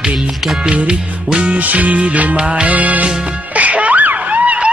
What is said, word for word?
بالكبريت ويشيلوا معاه.